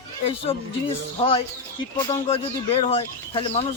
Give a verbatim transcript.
এইসব জিনিস হয়, কীটপতঙ্গ যদি বের হয় তাহলে মানুষ